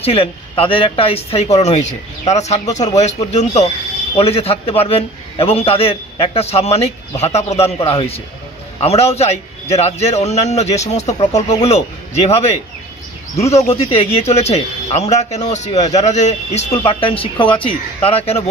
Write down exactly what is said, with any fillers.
ছিলেন তাদের একটা স্থায়ীকরণ হয়েছে। তারা ষাট বছর বয়স পর্যন্ত কলেজে থাকতে পারবেন এবং তাদের একটা সাম্মানিক ভাতা প্রদান করা হয়েছে। আমরাও চাই যে রাজ্যের অন্যান্য যে সমস্ত প্রকল্পগুলো যেভাবে দ্রুত গতিতে এগিয়ে চলেছে, আমরা কেন যারা যে স্কুল পার্ট টাইম শিক্ষক আছি তারা কেন